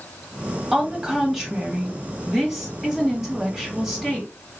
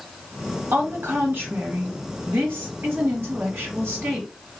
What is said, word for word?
On the contrary, this is an intellectual state.